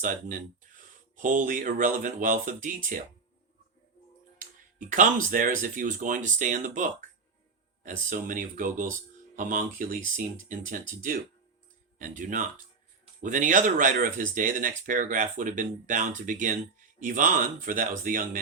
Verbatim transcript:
sudden and wholly irrelevant wealth of detail. He comes there as if he was going to stay in the book, as so many of Gogol's homunculi seemed intent to do, and do not. With any other writer of his day, the next paragraph would have been bound to begin, Ivan, for that was the young man